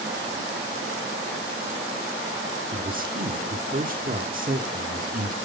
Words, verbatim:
It was he who first brought cell phones into